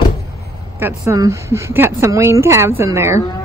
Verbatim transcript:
Got some got some wean calves in there.